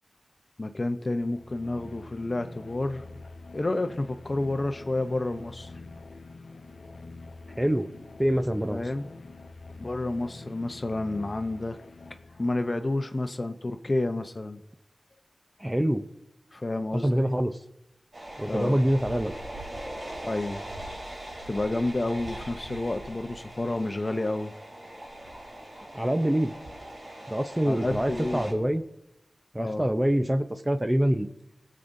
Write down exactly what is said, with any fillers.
مكان تاني ممكن ناخده في الاعتبار، ايه رأيك نفكروا بره شوية، بره مصر؟ حلو. فين مثلا بره مصر؟ فاهم. بره مصر مثلا عندك، ما نبعدوش مثلا تركيا مثلا. حلو. فاهم اصلا كده قصدي. خالص، وتجربه اه. جديده تماما. ايوه. تبقى جامدة أوي، وفي نفس الوقت برضو سفرها مش غالي أوي. على قد الايد. ده اصلا على انت لو قد عايز تطلع الإيد. دبي، لو عايز تطلع اه. دبي مش عارف التذكره تقريبا